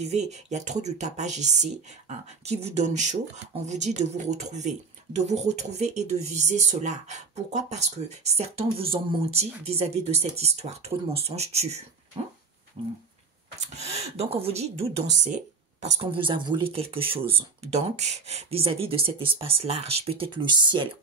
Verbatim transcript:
il y a trop de tapage ici, hein, qui vous donne chaud. On vous dit de vous retrouver. De vous retrouver et de viser cela. Pourquoi? Parce que certains vous ont menti vis-à-vis de cette histoire. Trop de mensonges tuent. Hein? Hum. Donc, on vous dit d'où danser. Parce qu'on vous a volé quelque chose. Donc, vis-à-vis de cet espace large, peut-être le ciel,